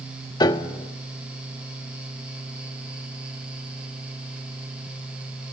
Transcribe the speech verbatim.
(no speech)